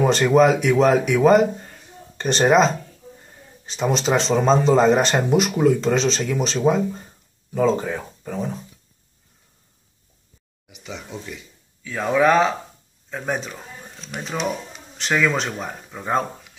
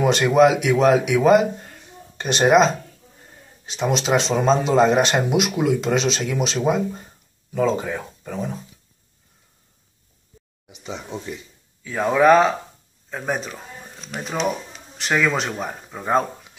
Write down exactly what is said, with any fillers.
Igual, igual, igual. ¿Qué será? ¿Estamos transformando la grasa en músculo y por eso seguimos igual? No lo creo, pero bueno. Ya está, ok. Y ahora el metro. El metro seguimos igual, pero claro,